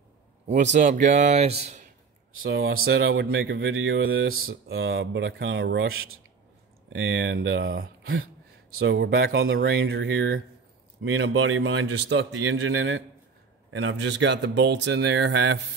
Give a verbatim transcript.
What's up, guys? So I said I would make a video of this, uh, but I kind of rushed. And uh, so we're back on the Ranger here. Me and a buddy of mine just stuck the engine in it. And I've just got the bolts in there half